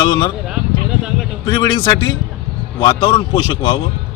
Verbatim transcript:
होणार प्री वेडिंगसाठी वातावरण पोषक व्हावं